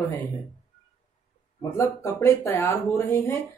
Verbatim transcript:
रहे हैं, मतलब कपड़े तैयार हो रहे हैं